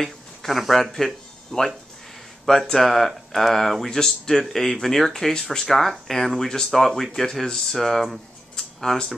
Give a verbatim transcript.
kind of Brad Pitt like. But uh, uh, we just did a veneer case for Scott, and we just thought we'd get his um, honest